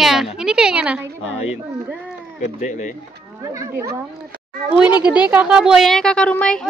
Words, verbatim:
Ya, ini kayak gimana? Lain. Gede, Le. Ya, gede banget. Oh, ini gede kakak, buayanya kakak Rumai.